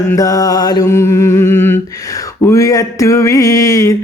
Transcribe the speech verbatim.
இருந்தாலும் உயர்த்துவீர்